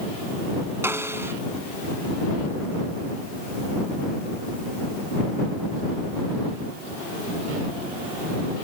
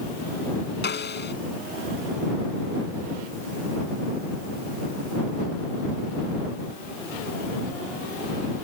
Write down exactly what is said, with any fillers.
(no speech)